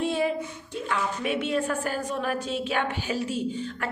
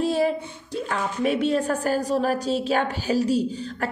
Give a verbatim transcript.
है कि आप में भी ऐसा सेंस होना चाहिए कि आप हेल्दी